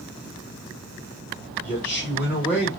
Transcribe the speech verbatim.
Yet she went away.